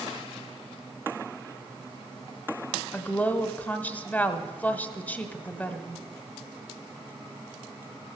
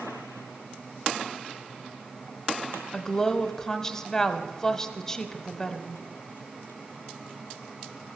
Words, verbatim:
A glow of conscious valor flushed the cheek of the veteran.